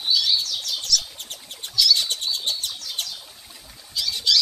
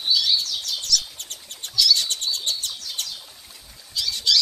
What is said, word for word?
(no speech)